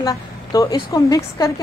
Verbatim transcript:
ना, तो इसको मिक्स करके